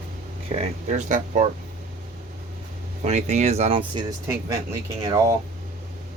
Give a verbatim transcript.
Okay, there's that part. Funny thing is, I don't see this tank vent leaking at all.